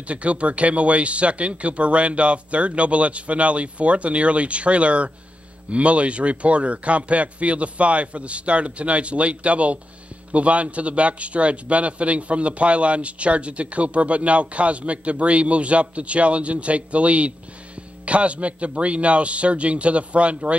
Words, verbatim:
To Cooper came away second. Cooper Randolph third. Nobilet's Finale fourth. And the early trailer, Mully's Reporter. Compact field of five for the start of tonight's late double. Move on to the backstretch. Benefiting from the pylons, charge it to Cooper, but now Cosmic Debris moves up to challenge and take the lead. Cosmic Debris now surging to the front.